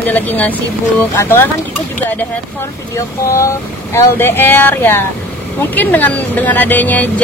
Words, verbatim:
Dia lagi nggak sibuk, atau kan kita juga ada headphone, video call, L D R ya. Mungkin dengan dengan adanya